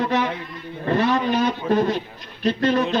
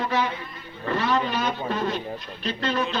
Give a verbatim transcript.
राम नाथ कोविंद कितने लोग